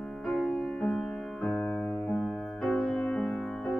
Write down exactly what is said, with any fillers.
(no speech)